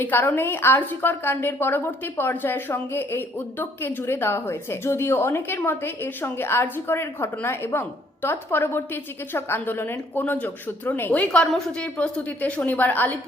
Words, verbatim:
এই কারণেই আরজিকর কাণ্ডের পরবর্তী পর্যায়ের সঙ্গে এই উদ্যোগকে জুড়ে দেওয়া হয়েছে। যদিও অনেকের মতে এর সঙ্গে আরজিকরের ঘটনা এবং তৎপরবর্তী চিকিৎসক আন্দোলনের কোনো যোগসূত্র নেই। ওই কর্মসূচির প্রস্তুতিতে শনিবার আলিপুর